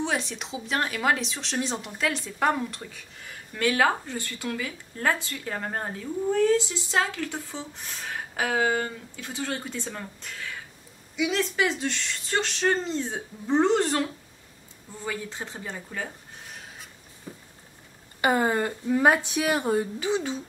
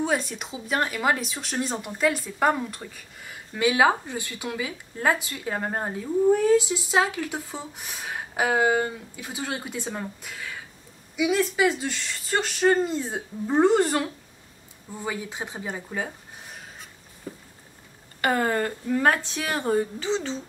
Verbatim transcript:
c'est trop bien. Et moi les surchemises en tant que telles c'est pas mon truc. Mais là je suis tombée là-dessus. Et là ma mère elle dit oui c'est ça qu'il te faut. euh, Il faut toujours écouter sa maman. Une espèce de surchemise blouson. Vous voyez très très bien la couleur. Euh, matière doudou.